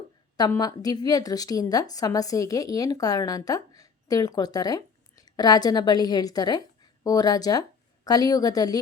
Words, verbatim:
ತಮ್ಮ ದಿವ್ಯ ದೃಷ್ಟಿಯಿಂದ ಸಮಸ್ಯೆಗೆ ಏನು ಕಾರಣ ಅಂತ ತಿಳ್ಕೊಳ್ತಾರೆ. ರಾಜನ ಬಳಿ ಹೇಳ್ತಾರೆ, ಓ ರಾಜ, ಕಲಿಯುಗದಲ್ಲಿ